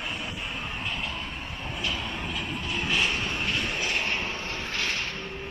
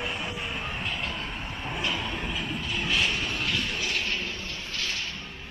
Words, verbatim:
(no speech)